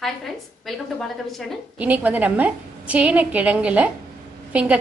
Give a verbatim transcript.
Hi friends, welcome to Balakavi channel. இன்னைக்கு வந்து நம்ம சேனக்கிழங்குல finger